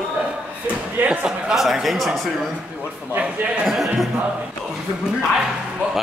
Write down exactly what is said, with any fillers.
Altså, han kan ingenting se uden. Det er ondt for meget. Ja, ja, ja. Nej.